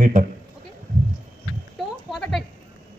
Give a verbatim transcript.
Okay. Toe for the bend.